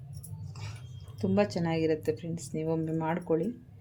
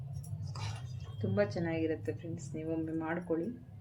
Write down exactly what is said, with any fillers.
ತುಂಬ ಚೆನ್ನಾಗಿರುತ್ತೆ ಫ್ರೆಂಡ್ಸ್, ನೀವೊಮ್ಮೆ ಮಾಡ್ಕೊಳ್ಳಿ.